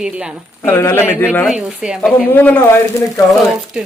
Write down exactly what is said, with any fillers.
മെറ്റീരിയലാണ്. നല്ല മെറ്റീരിയലാണ്. അപ്പൊ മൂന്നെണ്ണം ആയിരത്തിന് കളർ